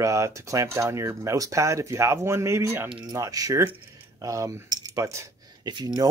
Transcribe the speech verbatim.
uh, to clamp down your mouse pad if you have one, maybe. I'm not sure. Um, but if you know